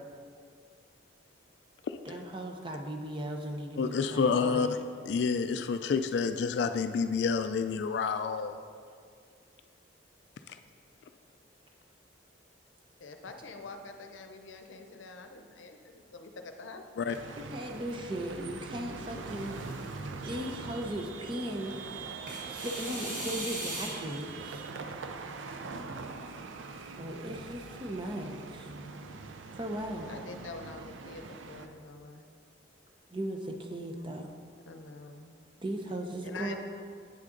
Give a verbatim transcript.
Them hoes got B B Ls and need to Look, it's for, uh, yeah, it's for chicks that just got their B B L and they need a ride home. If I can't walk out that game, B B L can't sit down, I'm just saying, it's gonna be stuck at the house. Right. You can't do shit. You can't fucking, these hoes is peeing, looking on the pages watching. But it's just too much. For what? I did that when I was a kid before, I don't know why. You was a kid though. I know. These hoes is and I